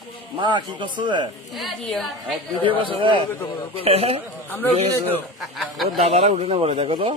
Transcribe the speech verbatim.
মা কি করছো রে? ভিডিও করছো রে? আমরা দাদারা উঠে না বলে দেখো তো।